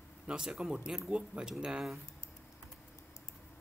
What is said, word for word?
nó sẽ có một network và chúng ta